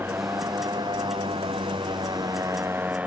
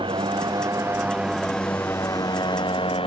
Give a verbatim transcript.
(no speech)